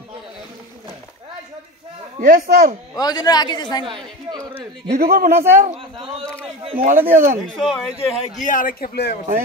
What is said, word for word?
yes sir ওই জন্য আগে যে সাইন ভিডিও করব না স্যার মোবাইলে দিয়ে দেন এই যে হ্যাঁ গিয়ে আরেক খেপলে